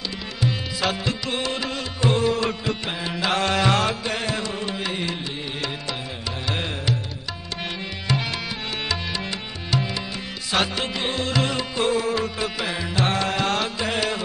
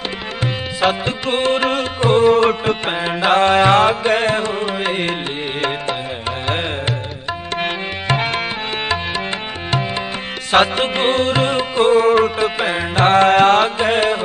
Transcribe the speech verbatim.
सतगुरु coat पैंडा आगे होए लेत है। सतगुरु कोट पैंडा आगे